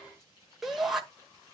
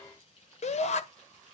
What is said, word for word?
What?